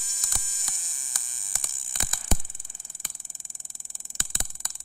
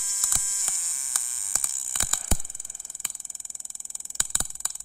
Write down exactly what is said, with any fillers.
(no speech)